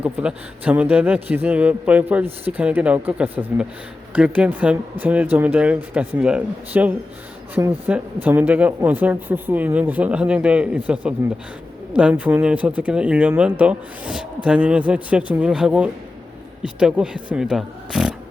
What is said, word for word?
것보다 자문단은 기술을 빨리빨리 취직하는 게 나을 것 같았습니다. 그렇게 삼 년 자문단을 갔습니다. 시험 승사 자문대가 원서를 풀 수 있는 곳은 한정되어 있었습니다. 나는 부모님의 선택해서 일 년만 더 다니면서 취업 준비를 하고 싶다고 했습니다.